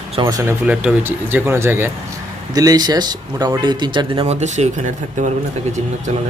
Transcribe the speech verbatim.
সমস্যা নেই, ফুলের টবে যে কোনো জায়গায় দিলেই শেষ। মোটামুটি তিন চার দিনের মধ্যে সে ওইখানে থাকতে পারবে না, তাকে জিন্নাত চালানো